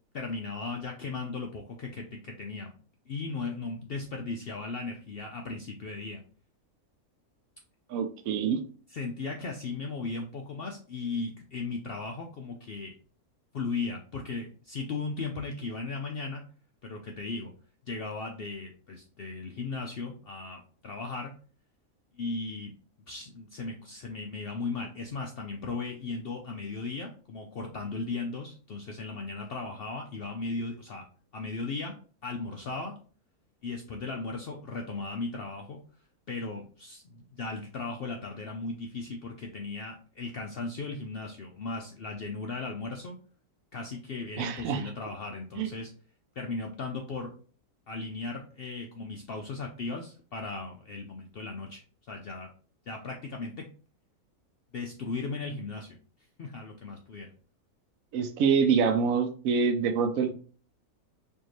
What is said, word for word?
terminaba ya quemando lo poco que, que, que tenía y no, no desperdiciaba la energía a principio de día. Ok. Sentía que así me movía un poco más y en mi trabajo como que fluía, porque sí tuve un tiempo en el que iba en la mañana, pero lo que te digo, llegaba de, pues, del gimnasio a trabajar y psh, se me, se me, me iba muy mal. Es más, también probé yendo a mediodía, como cortando el día en dos, entonces en la mañana trabajaba, iba a medio, o sea, a mediodía, almorzaba y después del almuerzo retomaba mi trabajo, pero ya el trabajo de la tarde era muy difícil porque tenía el cansancio del gimnasio más la llenura del almuerzo, casi que era imposible trabajar. Entonces terminé optando por alinear eh, como mis pausas activas para el momento de la noche. O sea, ya, ya prácticamente destruirme en el gimnasio a lo que más pudiera. Es que digamos que de pronto